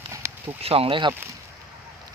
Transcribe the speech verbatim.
ทุกช่องเลยครับ